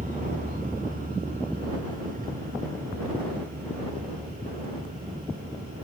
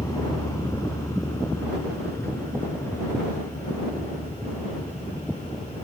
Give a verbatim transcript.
(no speech)